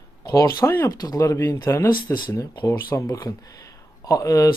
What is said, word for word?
korsan yaptıkları bir internet sitesini, korsan bakın,